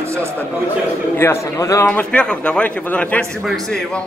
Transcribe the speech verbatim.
Все остальное. Ясно. Ну, вам успехов, давайте, возвращайтесь. Спасибо, Алексей, и вам.